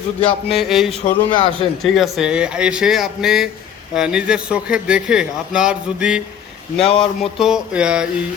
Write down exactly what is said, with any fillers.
যদি আপনি এই শোরুমে আসেন, ঠিক আছে, এসে আপনি নিজের চোখে দেখে আপনার যদি নেওয়ার মতো